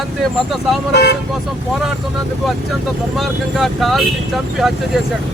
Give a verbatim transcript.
శాంతి మత సామరస్యం కోసం పోరాడుతున్నందుకు అత్యంత దుర్మార్గంగా కాల్చి చంపి హత్య చేశాడు.